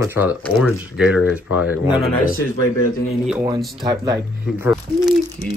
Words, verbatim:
I'm gonna try the orange Gatorade is probably one. No, no, no. This shit is way better than any orange type. Like.